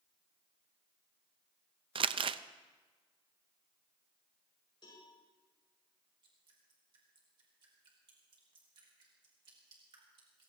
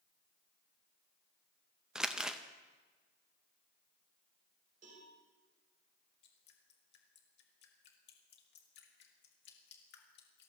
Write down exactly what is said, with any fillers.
(no speech)